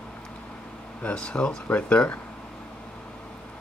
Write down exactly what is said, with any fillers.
That's health right there.